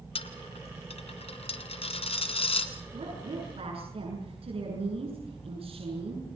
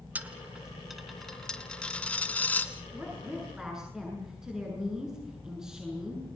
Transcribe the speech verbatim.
What if lashed him to their knees in shame